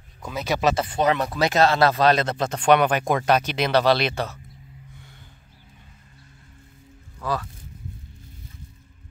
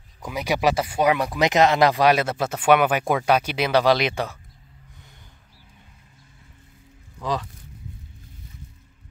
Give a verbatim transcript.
Como é que a plataforma, como é que a navalha da plataforma vai cortar aqui dentro da valeta, ó. Ó.